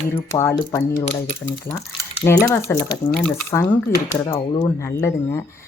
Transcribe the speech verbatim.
இரு பால் பன்னீரோடு இது பண்ணிக்கலாம். நிலவாசலில் பார்த்திங்கன்னா இந்த சங்கு இருக்கிறது அவ்வளோ நல்லதுங்க.